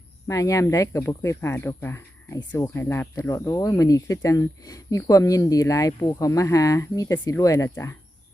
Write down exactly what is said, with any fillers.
มายามได้ก็บ่เคยผ่าดอกค่ะให้โศกให้ลาบตลอดโอ้ยมื้อนี้คือจังมีความยินดีหลายปู่เขามาหามีแต่สิรวยล่ะจ้ะ